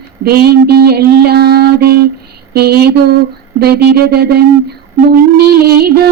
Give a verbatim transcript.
വേണ്ടിയല്ലാതെ ഏതോ ബദിരതൻ മുന്നിലേക